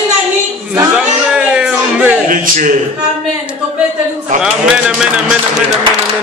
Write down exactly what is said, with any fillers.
Amen, amen, amen, amen, amen.